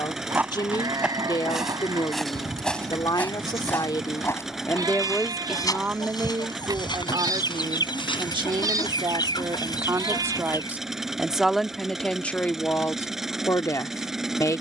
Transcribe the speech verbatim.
Ginny Dale the millionaire, the lion of society, and there was ignominy for an honored name, and shame and disaster, and convent stripes, and sullen penitentiary walls for death.